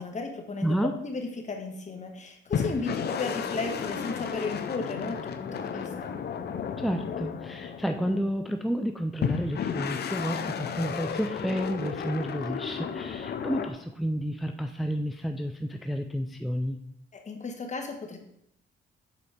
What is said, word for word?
magari proponendo proprio di Mh-mh. verificare insieme. Così inviti proprio a riflettere senza però imporre, no, il tuo punto di vista. Certo. Sai, quando propongo di controllare le evidenze, molte persone poi si offende o si innervosisce. Come posso quindi far passare il messaggio senza creare tensioni? Eh, in questo caso potre